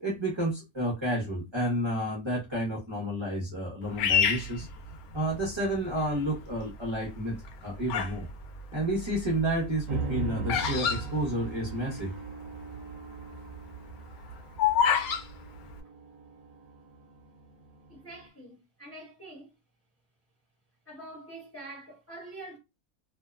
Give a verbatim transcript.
it becomes uh, casual, and uh, that kind of normalize uh, normalizes uh, the seven uh, look uh, alike myth uh, even more, and we see similarities between uh, the sheer exposure is massive. Exactly. And I think about this that earlier